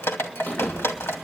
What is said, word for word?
(no speech)